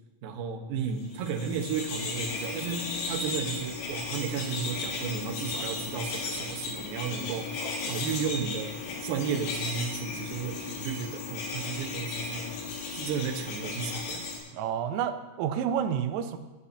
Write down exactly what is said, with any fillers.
然后你他可能面试会考你会比较，但是他真的就是哇，他每项其实都讲说你要至少要知道什么什么什么，你要能够呃运用你的专业的知识去解决问题，就觉得哦，他这些东西是真的在强人才。哦，那我可以问你为什么？